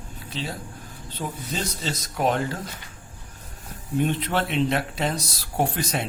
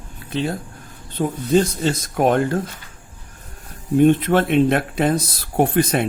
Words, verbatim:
Clear? So this is called mutual inductance coefficient.